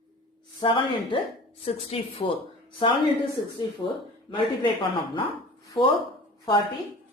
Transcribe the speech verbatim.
seven into sixty-four. seven into sixty-four multiply பண்ணோம்னா four forty